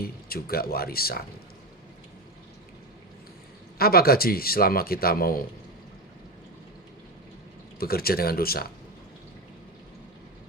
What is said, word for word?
juga warisan. Apa gaji selama kita mau bekerja dengan dosa?